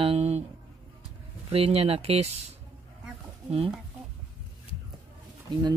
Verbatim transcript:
Ang friend niya na kiss. Hmm? Tingnan